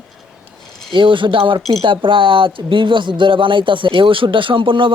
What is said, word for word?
এই ওষুধটা আমার পিতা প্রায় আজ বিশ বছর ধরে বানাইতেছে। এই ওষুধটা সম্পূর্ণ